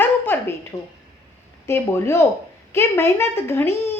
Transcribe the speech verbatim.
ઉપર બેઠો. તે બોલ્યો કે મહેનત ઘણી